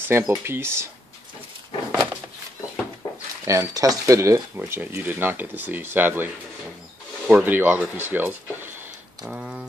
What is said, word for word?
sample piece and test fitted it, which you did not get to see, sadly. Poor videography skills. Uh,